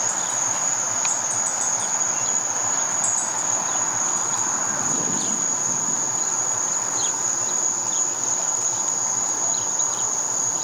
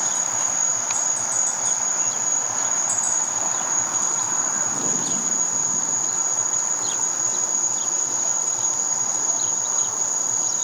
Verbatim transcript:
(no speech)